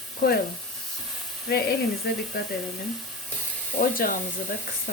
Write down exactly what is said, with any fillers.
koyalım. Ve elimize dikkat edelim. Ocağımızı da kısalım.